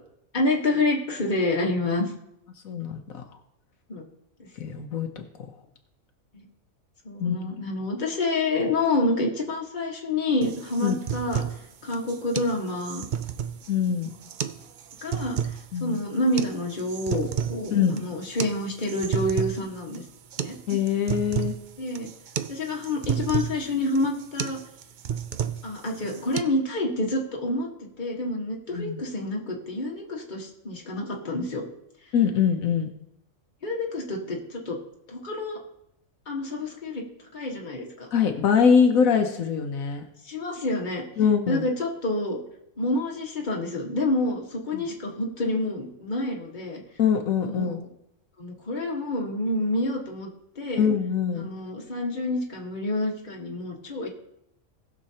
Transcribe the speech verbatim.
あ、ネットフリックスであります。あ、そうなんだ。うん。えー、覚えとこその、う。うん。あの、私の、なんか一番最初にハマっうん。た韓国ドラマうん。が、その涙の女王を、あうん。の、主演をしてる女優さんなんですね。へえ。で、私がは一番最初にハマった、あ、あ、違う、これ見たいってずっと思ってて、でもネットフリックうん。スになくって ユーネクスト にしかなかったんですよ。うんうんうん。ユーネクストってちょっと他の、あのサブスクより高いじゃないですか。はい。倍ぐらいするよね。しますよね。うん。だからちょっと物おじしてたんですよ。でもそこにしか本当にもうないので、うんうんうん。もう、もうこれはもう見見ようと思っうて、んうん。あのさんじゅうにちかん無料期間にもう超